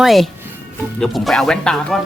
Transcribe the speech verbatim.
เดี๋ยวผมไปเอาแว่นตาก่อน